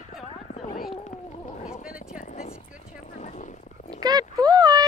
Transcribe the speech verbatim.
Dog, Zoe. He's been a te- this good temperament. Good boy.